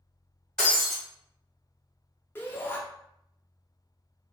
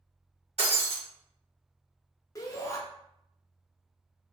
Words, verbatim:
(no speech)